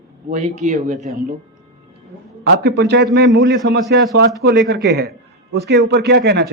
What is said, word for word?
वही किए हुए थे हम लोग। आपके पंचायत में मूल्य समस्या स्वास्थ्य को लेकर के है, उसके ऊपर क्या कहना चाहिए?